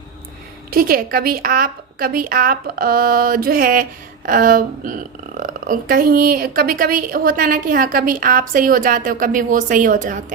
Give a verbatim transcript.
ठीक है। कभी आप कभी आप आ, जो है आ, कहीं कभी कभी होता है ना कि हाँ कभी आप सही हो जाते हो, कभी वो सही हो जाते हैं।